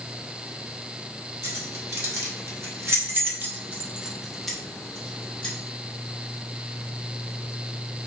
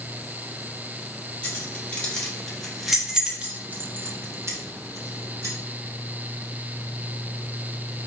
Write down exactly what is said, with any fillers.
(no speech)